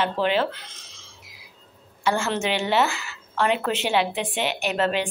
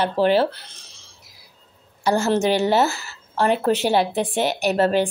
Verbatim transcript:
তারপরেও আলহামদুলিল্লাহ অনেক খুশি লাগতেছে এইভাবে